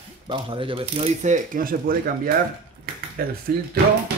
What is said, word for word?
Vamos a ver, que el vecino dice que no se puede cambiar el filtro